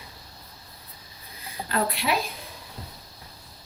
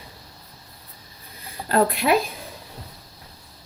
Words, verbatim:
Okay.